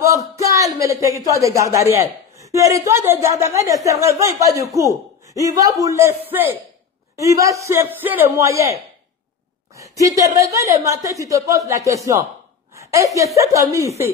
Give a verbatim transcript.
Au calme le territoire de Gardariel. Le territoire de Gardariel ne se réveille pas du coup. Il va vous laisser. Il va chercher les moyens. Tu te réveilles le matin, tu te poses la question. Est-ce que cet ami ici